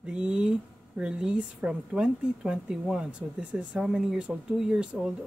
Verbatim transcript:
the release from twenty twenty-one. So this is how many years old? Two years old